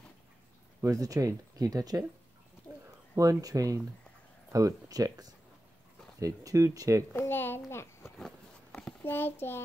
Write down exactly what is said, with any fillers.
Where's the train? Can you touch it? One train. How about chicks? Say two chicks.